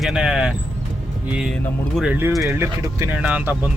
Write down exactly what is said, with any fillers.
ಏನೇ ಈ ನಮ್ಮ ಹುಡುಗರು ಎಳ್ನೀರು ಎಳ್ನೀರು ಕಿಡುಕ್ತೀನಿ ಅಣ್ಣ ಅಂತ ಬಂದು